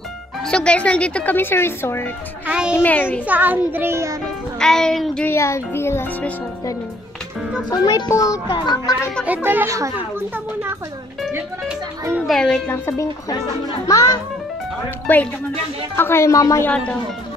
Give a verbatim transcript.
So guys, nandito kami sa resort. Hi, ni Mary. Sa Andrea Resort. Andrea Villas Resort. Ganun. So may pool ka. Ito lahat. Punta muna ako doon. Hindi, wait lang. Sabihin ko kayo. Ma! Wait. Okay, mamaya daw.